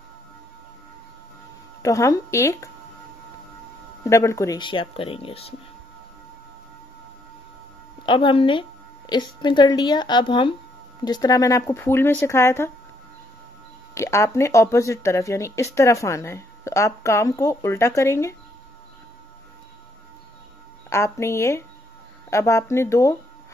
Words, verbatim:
तो हम एक डबल कुरेशी आप करेंगे उसमें। अब हमने इसमें कर लिया। अब हम जिस तरह मैंने आपको फूल में सिखाया था कि आपने ऑपोजिट तरफ यानी इस तरफ आना है, तो आप काम को उल्टा करेंगे। आपने ये अब आपने दो